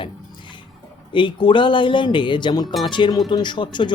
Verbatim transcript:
এই কোরাল আইল্যান্ডে যেমন কাঁচের মতন স্বচ্ছ